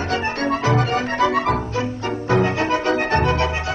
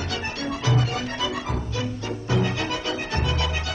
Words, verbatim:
(no speech)